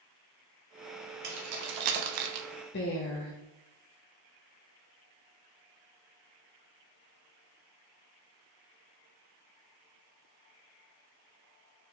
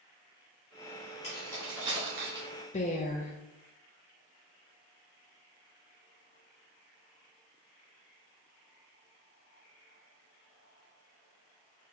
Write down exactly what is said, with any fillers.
Bear.